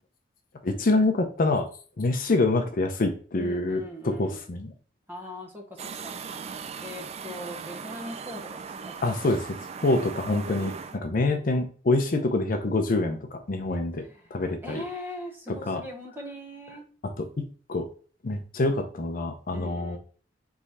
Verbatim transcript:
一番良かったのは、飯がうまくて安いってうんういうんとこっうん。すね。ああ、そっかそっか。えっと、ベトナムフォーとかですか？あ、そうです。そうです。フォーとか本当に、なんか名店、美味しいとこでひゃくごじゅうえんとか、日本円で食べれたりえー、すごすぎ、とか、本当に。あと一個、めっちゃ良かったのが、あうんうの、ん。